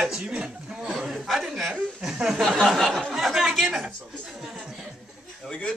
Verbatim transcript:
Jimmy. I didn't know. How did we begin it? Are we good?